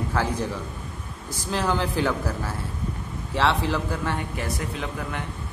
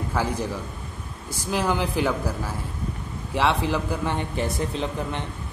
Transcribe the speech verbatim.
खाली जगह, इसमें हमें फिलअप करना है। क्या फिलअप करना है, कैसे फिलअप करना है,